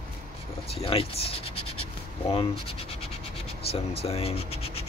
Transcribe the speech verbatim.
thirty-eight, one, seventeen,